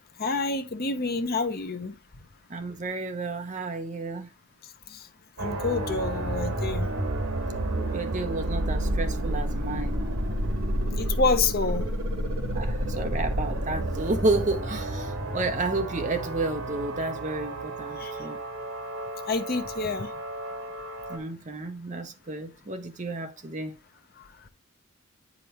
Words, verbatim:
Hi, good evening. How are you? I'm very well. How are you? I'm good, oh, I think. Hope your day was not as stressful as mine. It was so. Ah, sorry about that too. But I hope you ate well though. That's very important too. I did, yeah. Okay, that's good. What did you have today?